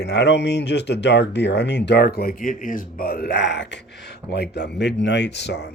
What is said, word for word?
And I don't mean just a dark beer. I mean dark like it is black, like the midnight sun.